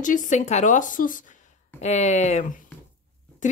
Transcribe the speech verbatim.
sem caroços, é,